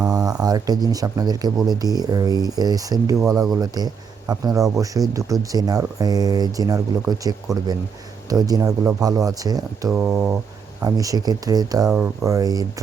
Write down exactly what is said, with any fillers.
আরেকটা জিনিস আপনাদেরকে বলে দিই, এই এসএমডিওয়ালাগুলোতে আপনারা অবশ্যই দুটো জেনার জেনারগুলোকেও চেক করবেন। তো জেনারগুলো ভালো আছে, তো আমি সেক্ষেত্রে তার এই